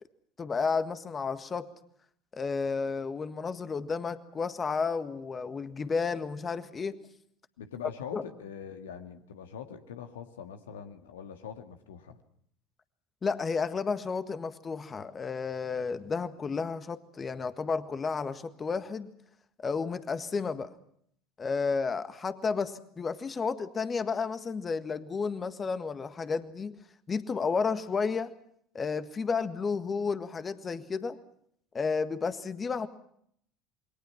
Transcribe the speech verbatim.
تبقى قاعد مثلا على الشط، آه، والمناظر اللي قدامك واسعة و- والجبال ومش عارف ايه. بتبقى شواطئ آه، يعني بتبقى شواطئ كده خاصة مثلا ولا شواطئ مفتوحة؟ لا، هي اغلبها شواطئ مفتوحة. آه، دهب كلها شط، يعني يعتبر كلها على شط واحد، آه، ومتقسمة بقى. آه، حتى بس بيبقى في شواطئ تانية بقى مثلا زي اللاجون مثلا ولا الحاجات دي. دي بتبقى ورا شوية. آه، في بقى البلو هول وحاجات زي كده. آه، بيبقى بس دي بقى